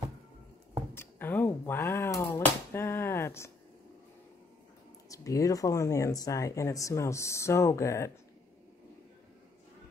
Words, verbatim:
Oh, wow. Look at that. It's beautiful on the inside, and it smells so good.